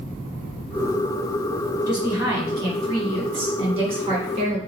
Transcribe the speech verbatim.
Just behind came three youths, and Dick's heart fairly